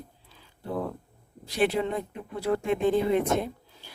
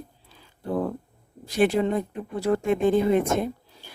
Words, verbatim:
তো সেই জন্য একটু পুজোতে দেরি হয়েছে।